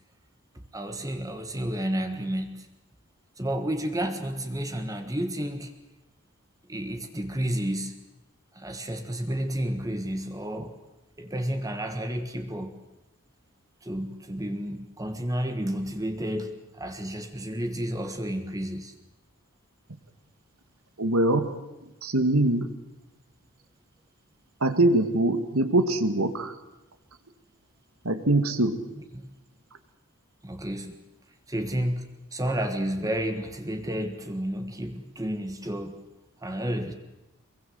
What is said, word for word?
I would say I would say we're in agreement. So, but with regards to motivation now, do you think it, it decreases as responsibility increases, or a person can actually keep up to to be continually be motivated as his responsibilities also increases? Well, to me, I think they both they both should work. I think so. Okay, so, so you think someone that is very motivated to you know keep doing his job and all